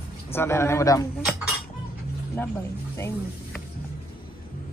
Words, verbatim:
Sao đây là này madam? Lá bảy,